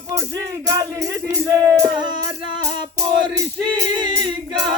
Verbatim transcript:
পড়শি গালি দিলে, পড়শি